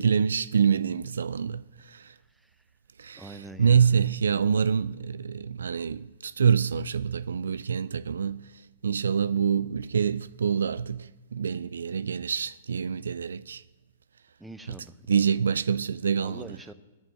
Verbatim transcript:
etkilemiş bilmediğim bir zamanda. Aynen ya. Neyse ya umarım e, hani tutuyoruz sonuçta bu takımı, bu ülkenin takımı. İnşallah bu ülke futbolu da artık belli bir yere gelir diye ümit ederek İnşallah. artık diyecek başka bir söz de kalmadı. Allah inşallah.